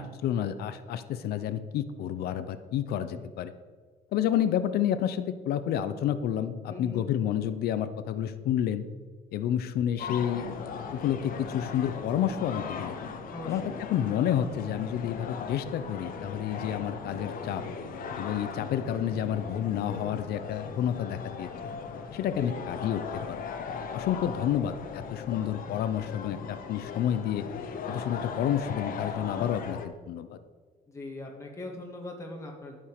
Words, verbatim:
আসলো না আস আসতেছে না যে আমি কি করব আর বা কি করা যেতে পারে। তবে যখন এই ব্যাপারটা নিয়ে আপনার সাথে খোলাখুলি আলোচনা করলাম, হু, আপনি হু। গভীর মনোযোগ দিয়ে আমার কথাগুলো শুনলেন এবং শুনে সেই উপলক্ষে কিছু সুন্দর পরামর্শও আমাকে দিলেন। আমার কাছে অবশ্যই। এখন মনে হচ্ছে যে আমি যদি এভাবে চেষ্টা করি তাহলে এই যে আমার কাজের চাপ এবং এই চাপের কারণে যে আমার ঘুম না হওয়ার যে একটা প্রবণতা দেখা দিয়েছে, সেটাকে আমি কাটিয়ে উঠতে পারব। অসংখ্য ধন্যবাদ এত সুন্দর পরামর্শ এবং একটা আপনি সময় দিয়ে এত সুন্দর একটা পরামর্শ দিলেন তার জন্য আবারও আপনাকে ধন্যবাদ। জি, আপনাকেও ধন্যবাদ এবং আপনার